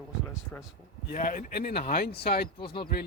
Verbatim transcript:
was less stressful. Yeah, and, and in hindsight, it was not really